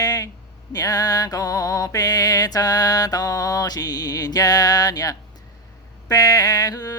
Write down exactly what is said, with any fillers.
年公百正道新年年，百